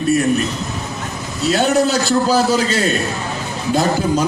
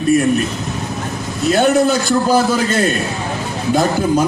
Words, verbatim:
ಎರಡು ಲಕ್ಷ ರೂಪಾಯಿವರೆಗೆ ಡಾಕ್ಟರ್